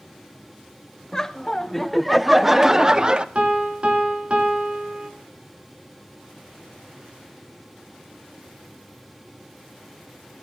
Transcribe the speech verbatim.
(no speech)